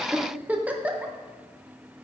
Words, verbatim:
(no speech)